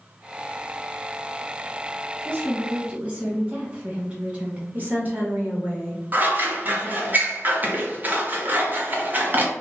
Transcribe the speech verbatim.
Christian believed it was certain death for him to return to... He sent Henry away.